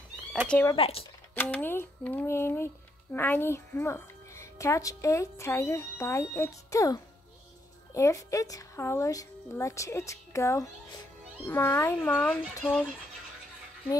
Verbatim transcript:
Okay, we're back. Eeny, meeny, miny, mo. Catch a tiger by its toe. If it hollers, let it go. My mom told me